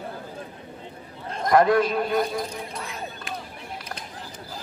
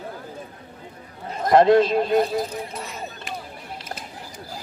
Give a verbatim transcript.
అది